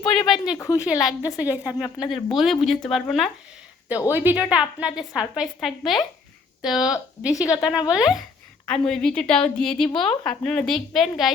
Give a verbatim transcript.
পরিমাণ যে খুশি লাগতেছে গাইস আমি আপনাদের বলে বুঝাতে পারবো না। তো ওই ভিডিওটা আপনাদের সারপ্রাইজ থাকবে। তো বেশি কথা না বলে আমি ওই ভিডিওটাও দিয়ে দিব, আপনারা দেখবেন গাইস।